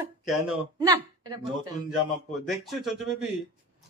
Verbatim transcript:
কেন না এটা নতুন জামা পরে দেখছো ছোট বেবি?